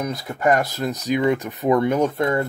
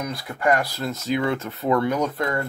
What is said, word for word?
Capacitance zero to four millifarad.